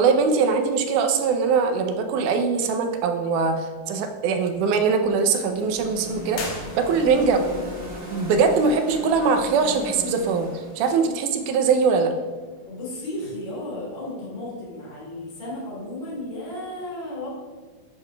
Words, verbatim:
والله يا بنتي انا عندي مشكله اصلا ان انا لما باكل اي سمك او يعني بما اننا كنا لسه خارجين من شم النسيم وكده باكل الرنجه. بجد ما بحبش اكلها مع الخيار عشان بحس بزفاره. مش عارفه انت بتحسي بكده زيي ولا لا؟ بصي، خيار او طماطم مع السمك عموما يا رب